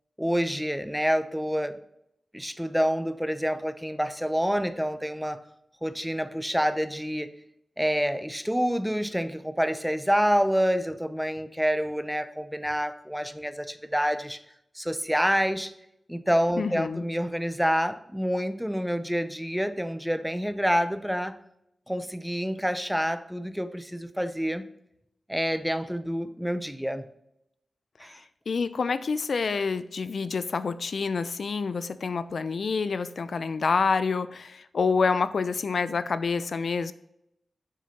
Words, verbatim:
Hoje, né, eu tô estudando, por exemplo, aqui em Barcelona, então tem uma rotina puxada de, eh, estudos, tenho que comparecer às aulas, eu também quero, né, combinar com as minhas atividades sociais, então eu tento Uhum. me organizar muito no meu dia a dia, ter um dia bem regrado para conseguir encaixar tudo que eu preciso fazer, eh, dentro do meu dia. E como é que você divide essa rotina, assim? Você tem uma planilha, você tem um calendário, ou é uma coisa, assim, mais da cabeça mesmo?